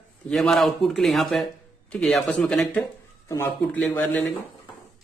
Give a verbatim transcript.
ये हमारा आउटपुट के लिए यहाँ पे, ठीक है, ये आपस में कनेक्ट है, तो हम आउटपुट के लिए एक वायर ले लेंगे।